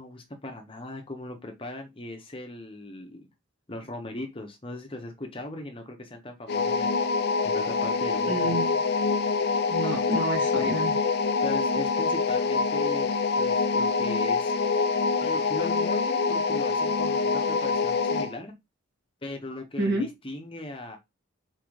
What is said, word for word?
me gusta para nada cómo lo preparan y es el los romeritos. No sé si los has escuchado porque no creo que sean tan famosos en, en otra parte del mundo. Mm, no, no me suena. Pero es, es principalmente pues, lo que es el almuerzo porque lo hacen con una preparación similar, pero lo que le Ujú. distingue a